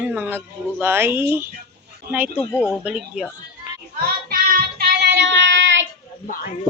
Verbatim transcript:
Mga gulay na itubo, baligya.